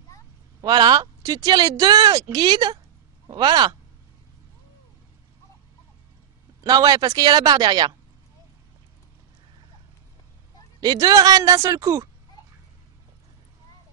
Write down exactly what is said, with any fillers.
Voilà. Tu tires les deux guides. Voilà. Non, ouais, parce qu'il y a la barre derrière. Les deux rênes d'un seul coup.